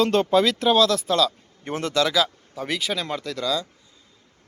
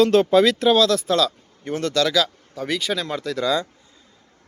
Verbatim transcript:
ಒಂದು ಪವಿತ್ರವಾದ ಸ್ಥಳ ಈ ಒಂದು ದರ್ಗಾ ತಾವು ವೀಕ್ಷಣೆ ಮಾಡ್ತಾ ಇದ್ರ